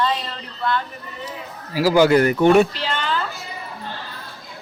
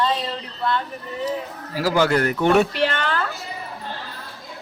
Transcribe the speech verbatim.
எங்க பாக்குது கூடு